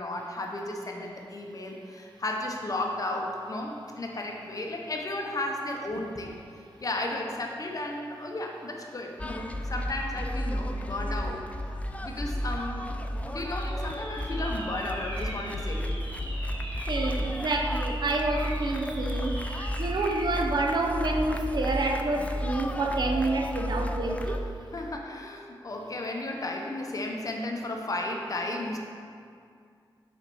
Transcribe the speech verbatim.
not, have you just sent an email, have just logged out, you know, in a correct way. Like everyone has their own thing. Yeah, I do accept it, and oh yeah, that's good. Sometimes I feel, you know, burned out because um, you know, sometimes I feel I'm burned out. I just want to say. Same, exactly. I also feel the same. You know, you are burned out when you stare at your screen for ten minutes without waiting. Okay, when you're typing the same sentence for a five times,